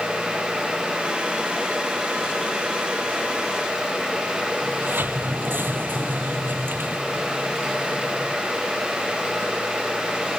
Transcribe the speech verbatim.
(no speech)